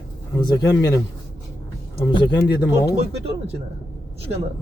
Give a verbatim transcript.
Hamzakan benim. Hamzakan dedim. To'rt qo'yib ketavermi ichine? Tushganda